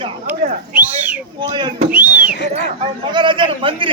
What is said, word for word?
Maharaja Mantri